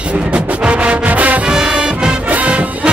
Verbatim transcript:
(no speech)